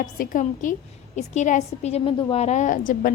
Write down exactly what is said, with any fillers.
Capsicum की। इसकी recipe जब मैं दोबारा जब